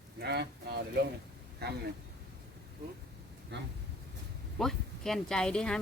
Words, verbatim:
นะเอาเดี๋ยวลงนี่ทำนี่ทำโอ้ยแค้นใจดิฮะ